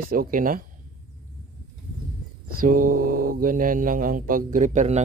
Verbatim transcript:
Okay na. So ganyan lang ang pag-repair ng